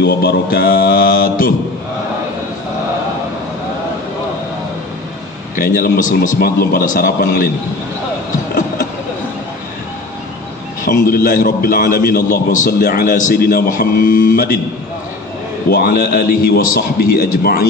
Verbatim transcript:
wabarakatuh. Kayaknya lemes-lemes banget, belum pada sarapan kali ini. Alhamdulillahirabbil alamin. Allahumma shalli ala sayyidina Muhammadin wa ala alihi wa sahbihi ajma'in.